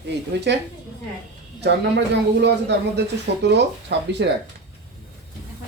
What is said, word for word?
Eight হয়েছে। চার নম্বরের যে অঙ্কগুলো আছে তার মধ্যে হচ্ছে সতেরো ছাব্বিশের এক।